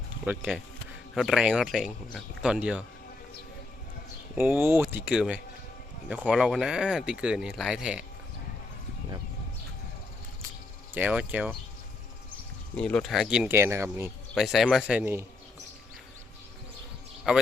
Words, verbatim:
รถแกรถแรงรถแรงตอนเดียวโอ้ตีเกอร์ไหมเดี๋ยวขอเรากันนะตีเกอร์นี่หลายแถบครับแจ๋วแจ๋วนี่รถหากินแกนะครับนี่ไปไซมาไซนี่